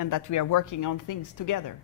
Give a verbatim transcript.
and that we are working on things together.